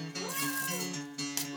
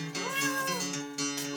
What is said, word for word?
(no speech)